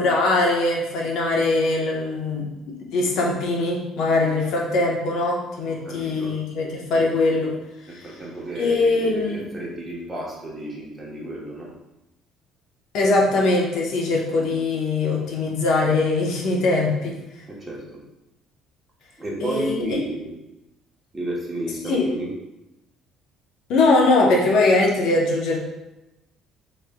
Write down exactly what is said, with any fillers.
Murari, farinare gli stampini, magari nel frattempo, no? Ti metti, ti metti a fare quello. Nel frattempo che E prendi l'impasto, dici, intendi quello, no? esattamente, sì, cerco di ottimizzare i tempi. Eh, certo. E E, e- poi diversi mini sì, stampini. no, no, perché poi ovviamente devi aggiungere